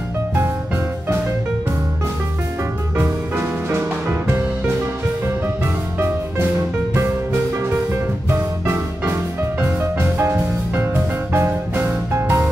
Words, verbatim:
(no speech)